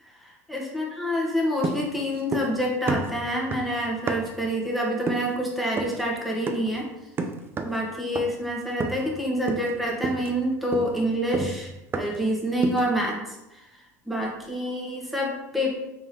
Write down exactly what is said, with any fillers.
इसमें ना ऐसे मोस्टली तीन सब्जेक्ट आते हैं, मैंने सर्च करी थी, तो अभी तो मैंने कुछ तैयारी स्टार्ट करी नहीं है। बाकी इसमें ऐसा रहता है कि तीन सब्जेक्ट रहते हैं मेन, तो इंग्लिश, रीजनिंग और मैथ्स। बाकी सब पे